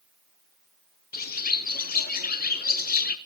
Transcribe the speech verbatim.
(no speech)